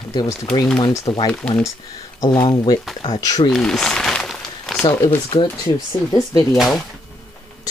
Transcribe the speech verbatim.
There was the green ones, the white ones, along with uh, trees. So it was good to see this video